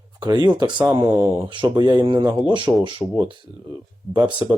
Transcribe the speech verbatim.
В КрАІЛ так само, що би я їм не наголошував, що от, БЕП себе